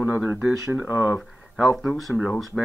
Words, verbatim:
Another edition of Health News. I'm your host, Matt.